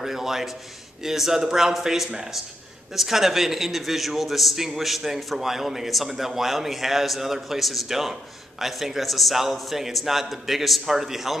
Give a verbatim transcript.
really like is uh, the brown face mask. That's kind of an individual, distinguished thing for Wyoming. It's something that Wyoming has and other places don't. I think that's a solid thing. It's not the biggest part of the helmet.